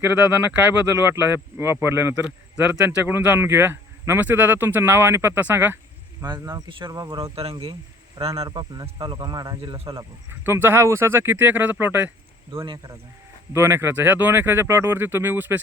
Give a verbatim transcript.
शेतकरी दादांना काय बदल वाटला हे वापरल्यानंतर जरा त्यांच्याकडून जाणून घेऊया. नमस्ते दादा, तुमचं नाव आणि पत्ता सांगा. माझं नाव किशोर बाबूराव तरंगे, राहणार पापनस, तालुका माढा, जिल्हा सोलापूर. तुमचा हा ऊसाचा किती एकराचा प्लॉट आहे? दोन एकराचा. दोन एकराचा. ह्या दोन एकराच्या प्लॉटवरती तुम्ही ऊस